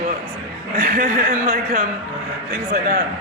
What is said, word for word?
and like um, things like that.